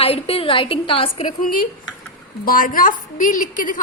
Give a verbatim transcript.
side पे writing task रखूंगी, bar graph भी लिख के दिखा